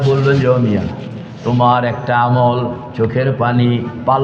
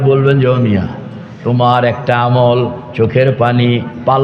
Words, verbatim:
বলবেন যে ও মিয়া তোমার একটা আমল চোখের পানি